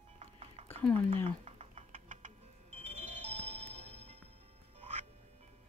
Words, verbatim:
Come on now.